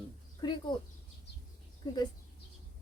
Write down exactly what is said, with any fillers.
그리고 그러니까